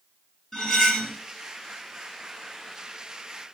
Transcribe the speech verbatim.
(no speech)